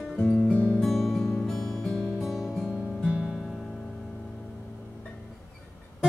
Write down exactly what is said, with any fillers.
(no speech)